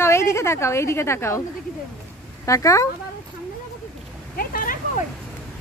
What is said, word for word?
এইদিকে তাকাও, এইদিকে তাকাও, তাকাও।